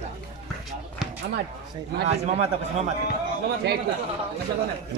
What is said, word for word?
Ahmad. Ah, si Mamat ako, si Mamat. Mamat.